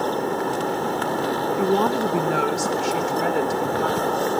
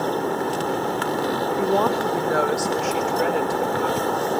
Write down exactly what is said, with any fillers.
He wanted to be noticed, but she dreaded to be caught.